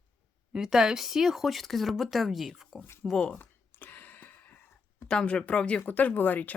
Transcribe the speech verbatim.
Вітаю всіх! Хочу таки зробити Авдіївку, бо там же про Авдіївку теж була річ.